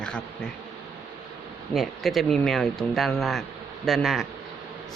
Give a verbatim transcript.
นะครับนะเนี่ยก็จะมีแมวอยู่ตรงด้านล่างด้านหน้า